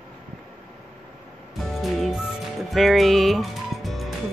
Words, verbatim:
He's very